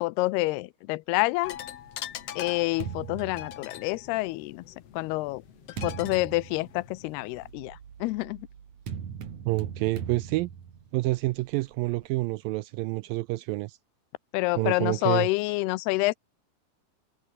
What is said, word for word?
fotos de, de playa eh, y fotos de la naturaleza y no sé, cuando fotos de, de fiestas que sin Navidad y ya. Ok, pues sí. O sea, siento que es como lo que uno suele hacer en muchas ocasiones. Pero, Uno pero no como que, soy, no soy de